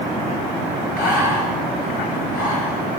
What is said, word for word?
(no speech)